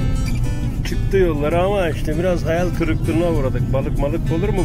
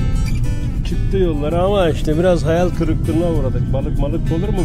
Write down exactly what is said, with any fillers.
Çıktı yollara ama işte biraz hayal kırıklığına uğradık. Balık malık olur mu?